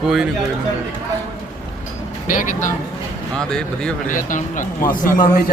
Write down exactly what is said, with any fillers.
ਕੋਈ ਨਹੀਂ ਕੋਈ ਨਹੀਂ ਪਿਆ ਕਿੱਦਾਂ ਹਾਂ ਦੇ ਵਧੀਆ ਖੜਿਆ ਮਾਸੀ ਮਾਮੇ